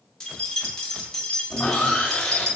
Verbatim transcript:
(no speech)